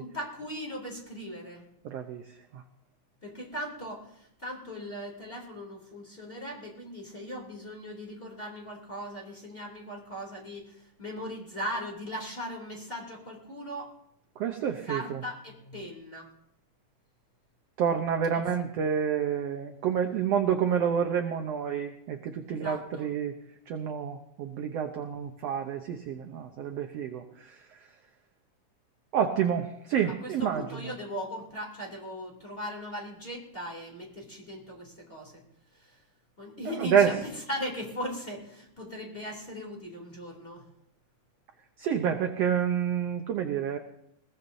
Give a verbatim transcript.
un taccuino per scrivere. Bravissima. Perché tanto, tanto il telefono non funzionerebbe, quindi se io ho bisogno di ricordarmi qualcosa, di segnarmi qualcosa, di memorizzare o di lasciare un messaggio a qualcuno, questo è figo. Carta e penna. Torna veramente come il mondo come lo vorremmo noi e che tutti gli esatto. altri ci hanno obbligato a non fare. Sì, sì, no, sarebbe figo. Ottimo, sì, a questo immagino. punto io devo comprare, cioè devo trovare una valigetta e metterci dentro queste cose. Inizio a pensare che forse potrebbe essere utile un giorno. Sì, beh, perché, come dire,